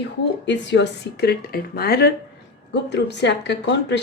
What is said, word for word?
Who is your secret admirer? गुप्त रूप से आपका कौन